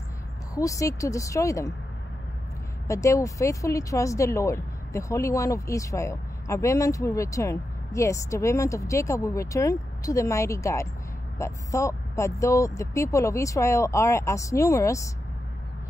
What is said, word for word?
who seek to destroy them. But they will faithfully trust the Lord, the Holy One of Israel. A remnant will return. Yes, the remnant of Jacob will return to the mighty God. But though, but though the people of Israel are as numerous